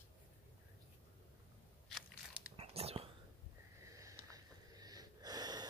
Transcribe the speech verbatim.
So.